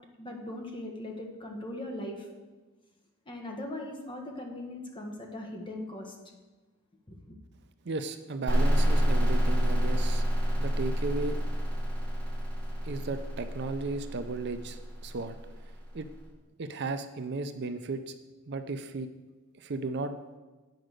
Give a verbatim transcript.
but don't let, let it control your life. And otherwise, all the convenience comes at a hidden cost. Yes, a balance is everything. I guess the takeaway is that technology is double-edged sword. It it has immense benefits, but if we if we do not